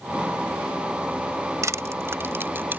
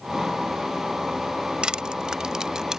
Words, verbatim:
(no speech)